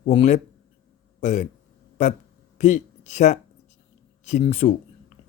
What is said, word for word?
วงเล็บเปิดปัทพิชชิงสุ